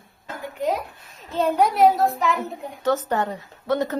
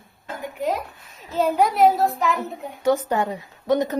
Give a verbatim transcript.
Dostları. Bunu